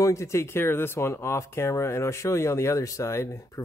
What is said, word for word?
I'm going to take care of this one off camera, and I'll show you on the other side.